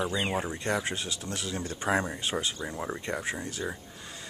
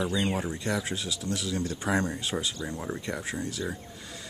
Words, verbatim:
Our rainwater recapture system. This is going to be the primary source of rainwater recapture. These are